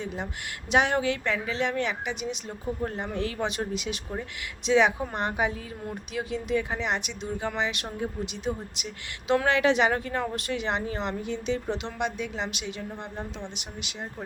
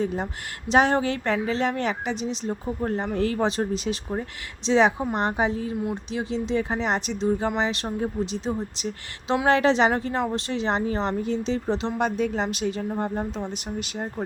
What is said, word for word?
দিলাম। যাই হোক, এই প্যান্ডেলে আমি একটা জিনিস লক্ষ্য করলাম এই বছর বিশেষ করে, যে দেখো মা কালীর মূর্তিও কিন্তু এখানে আছে, দুর্গা মায়ের সঙ্গে পূজিত হচ্ছে। তোমরা এটা জানো কি না অবশ্যই জানিও, আমি কিন্তু এই প্রথমবার দেখলাম, সেই জন্য ভাবলাম তোমাদের সঙ্গে শেয়ার করি।